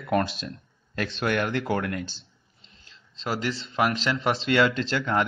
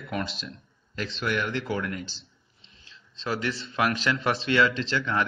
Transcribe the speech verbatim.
constant. X, Y are the coordinates. So this function first we have to check, are